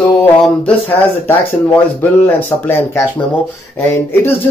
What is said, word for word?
So um, this has a tax invoice, bill and supply and cash memo, and it is just